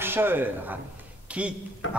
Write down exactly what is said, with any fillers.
chercheurs qui